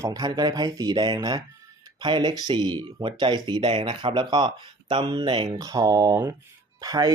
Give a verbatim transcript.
ของท่านก็ได้ไพ่สีแดงนะไพ่เลขสี่หัวใจสีแดงนะครับแล้วก็ตำแหน่งของไพ่